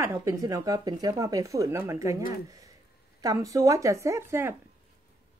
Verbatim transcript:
เราเป็นสิเราก็เป็นเสื้อผ้าไปฝืนเนาะมันก็ยากตำซัวจะแซ่บแซ่บ